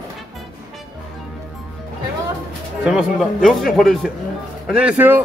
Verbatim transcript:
잘 먹었습니다. 잘 먹었습니다. 영수증 보내주세요. 안녕히 계세요.